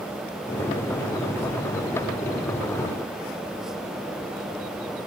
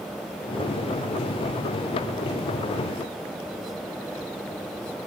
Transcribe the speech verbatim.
(no speech)